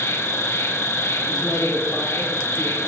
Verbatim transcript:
Ready to fly.